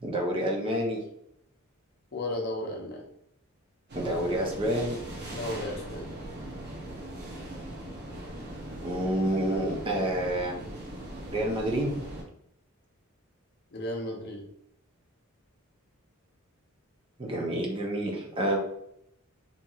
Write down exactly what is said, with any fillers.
دوري ألماني. ولا دوري ألماني. دوري أسباني. دوري أسباني. مم، آه، ريال مدريد. ريال مدريد. جميل جميل. آه.